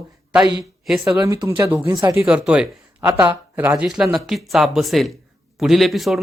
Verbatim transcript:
ताई हे सगळं मी तुमच्या दोघींसाठी करतोय, आता राजेशला नक्कीच चाप बसेल. पुढील एपिसोड